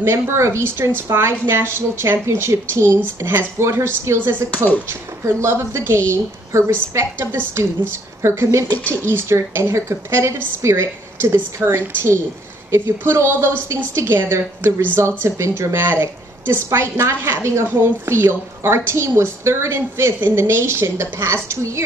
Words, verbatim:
Member of Eastern's five national championship teams, and has brought her skills as a coach, her love of the game, her respect of the students, her commitment to Eastern, and her competitive spirit to this current team. If you put all those things together, the results have been dramatic. Despite not having a home field, our team was third and fifth in the nation the past two years.